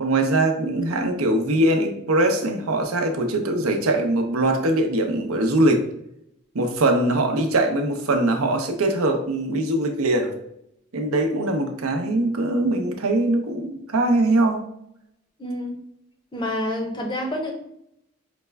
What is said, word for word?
Ngoài ra những hãng kiểu vê en Express ấy, họ sẽ tổ chức các giải chạy một loạt các địa điểm gọi là du lịch. Một phần họ đi chạy với một phần là họ sẽ kết hợp đi du lịch liền. Nên đấy cũng là một cái cứ mình thấy nó cũng khá hay ho. Ừm, mà thật ra có những